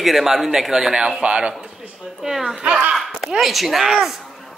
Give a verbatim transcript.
Végére már mindenki nagyon elfáradt. Ja. Ja. Mit csinálsz?